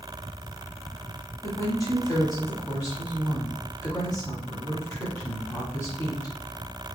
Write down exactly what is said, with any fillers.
But when two-thirds of the course was won, the grasshopper would have tripped him off his feet.